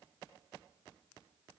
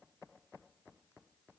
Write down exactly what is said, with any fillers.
(no speech)